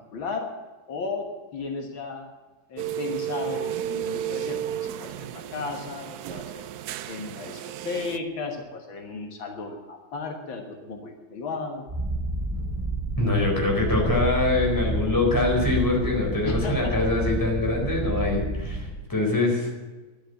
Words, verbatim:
particular o tienes ya eh, pensado en la casa, en la discoteca, se puede hacer en un salón aparte, algo como muy privado? No, yo creo que toca en algún local, sí, porque no tenemos una casa así tan grande, no hay. Entonces,